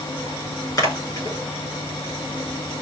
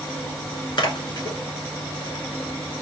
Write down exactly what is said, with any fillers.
(no speech)